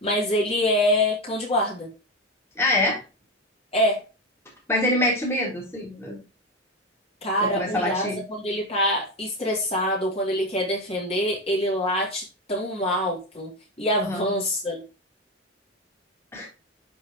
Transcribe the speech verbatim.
mas ele é cão de guarda. Ah, é? É. Mas ele mete medo, assim, né? Quando Cara, começa a o Yasa, latir. quando ele tá estressado ou quando ele quer defender, ele late tão alto e Aham. avança.